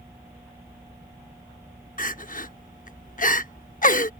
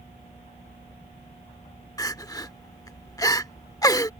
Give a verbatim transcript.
(no speech)